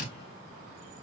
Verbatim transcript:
(no speech)